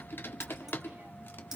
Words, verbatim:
(no speech)